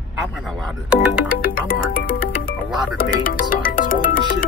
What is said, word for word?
I'm on a lot of, I'm on a lot of dating sites. Holy shit.